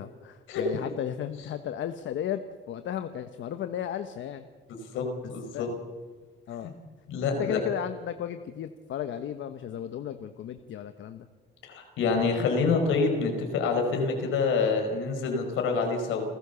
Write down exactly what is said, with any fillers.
يعني حتى حتى الألسة ديت وقتها ما كانتش معروفة إن هي ألسة يعني. بالظبط بس بالظبط. اه. انت لا كده كده لا. عندك واجب كتير تتفرج عليه بقى، مش هزودهم لك بالكوميديا ولا الكلام ده. يعني خلينا طيب نتفق على فيلم كده ننزل نتفرج عليه سوا.